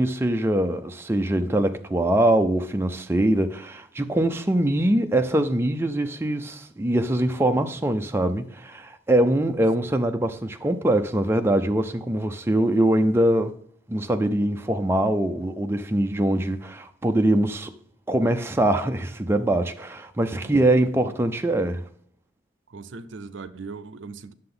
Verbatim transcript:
seja, seja intelectual ou financeira, de consumir essas mídias e, esses, e essas informações, sabe? É um, é um cenário bastante complexo, na verdade. Eu, assim como você, eu, eu ainda não saberia informar ou, ou definir de onde poderíamos começar esse debate. Mas que é importante, é. Com certeza, Eduardo. Eu, eu me sinto